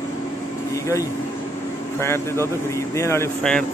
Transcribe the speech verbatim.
ठीक है जी। फैन ते दुध खरीदते हैं नाले फैन